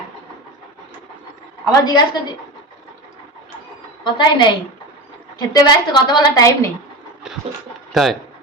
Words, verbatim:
আবার জিজ্ঞাসা করছি, কথাই নেই, খেতে ব্যস্ত, কথা বলার টাইম নেই। তাই